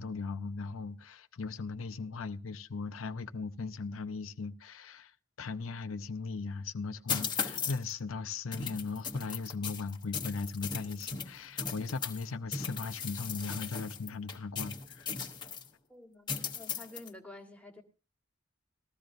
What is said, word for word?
都聊，然后有什么内心话也会说，他还会跟我分享他的一些谈恋爱的经历呀、啊，什么从认识到失恋，然后后来又怎么挽回回来，怎么在一起，我就在旁边像个吃瓜群众一样在那听他的八卦。他跟你的关系还真。